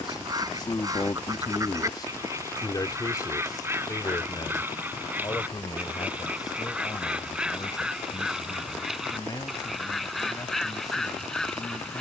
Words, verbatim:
to both intermediates to their cruciate favored men, all of whom may have that still honor which makes a king to be. The male children of the left in the city, being